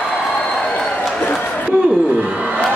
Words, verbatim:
Ooh.